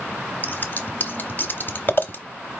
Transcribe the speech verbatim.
(no speech)